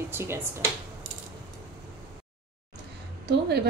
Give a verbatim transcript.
দিচ্ছি গ্যাসটা। তো এবার